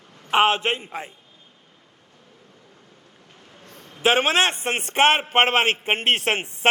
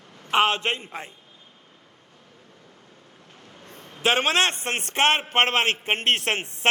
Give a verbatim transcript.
આ અજયભાઈ ધર્મના સંસ્કાર પાડવાની કન્ડિશન